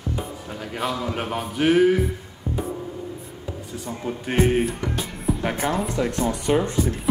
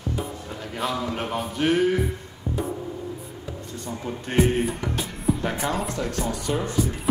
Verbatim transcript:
Instagram, on l'a vendu. C'est son côté vacances avec son surf. C'est